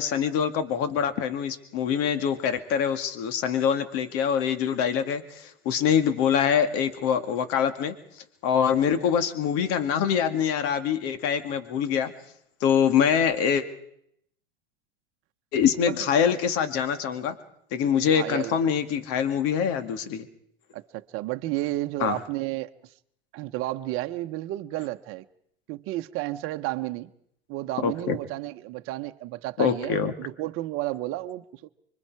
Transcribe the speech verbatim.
सनी देओल का बहुत बड़ा फैन हूँ। इस मूवी में जो कैरेक्टर है उस सनी देओल ने प्ले किया और ये जो डायलॉग है उसने ही बोला है एक वकालत में। और मेरे को बस मूवी का नाम याद नहीं आ रहा अभी, एकाएक मैं भूल गया। तो मैं इसमें घायल के साथ जाना चाहूंगा, लेकिन मुझे कंफर्म नहीं है कि घायल मूवी है या दूसरी है। अच्छा अच्छा, बट ये जो हाँ। आपने जवाब दिया है ये बिल्कुल गलत है, क्योंकि इसका आंसर है दामिनी। वो दामिनी को बचाने बचाने बचाता ही है। जो कोर्ट रूम वाला बोला वो